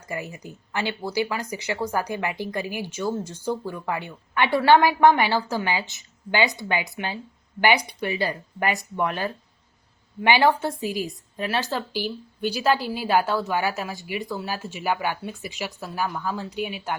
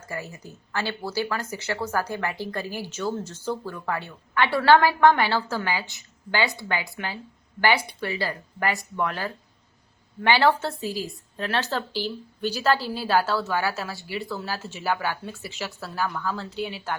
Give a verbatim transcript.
કરાઈ હતી અને પોતે પણ શિક્ષકો સાથે બેટિંગ કરીને જોમ જુસ્સો પૂરો પાડ્યો. આ ટુર્નામેન્ટમાં man of the match, best batsman, best fielder, best bowler, man of the series, runners-up team, વિજેતા ટીમને દાતાઓ દ્વારા તેમજ ગીર સોમનાથ જિલ્લા પ્રાથમિક શિક્ષક સંઘના મહામંત્રી અને